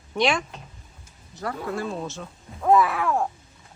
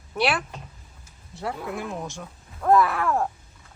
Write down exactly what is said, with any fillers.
Ні? Жарко не можу.